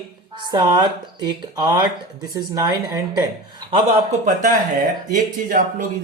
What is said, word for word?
सात, एक आठ, this is nine and ten. अब आपको पता है एक चीज आप लोग